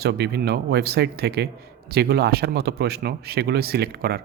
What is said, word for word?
So বিভিন্ন website থেকে যেগুলো আসার মতো প্রশ্ন সেগুলোই সিলেক্ট করার।